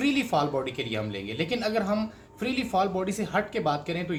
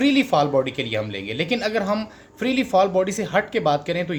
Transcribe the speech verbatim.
Freely fall body के लिए हम लेंगे। लेकिन अगर हम फ्रीली फॉल बॉडी से हट के बात करें तो